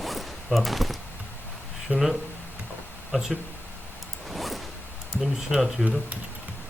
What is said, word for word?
Bak. Şunu açıp bunun içine atıyorum.